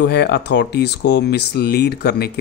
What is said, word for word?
जो है अथॉरिटीज़ को मिसलीड करने के